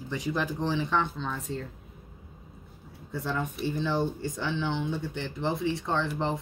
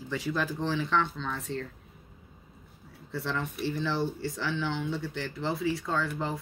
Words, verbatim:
But you about to go in and compromise here. Because I don't, even though it's unknown, look at that. Both of these cards both